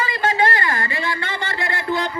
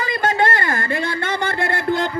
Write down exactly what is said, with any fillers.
Kali bandara dengan nomor dada dua puluh